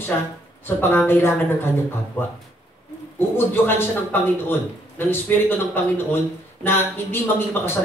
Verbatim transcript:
siya sa pangangailangan ng kanyang kapwa. Uudyukan siya ng Panginoon, ng Espiritu ng Panginoon, na hindi maging makasarili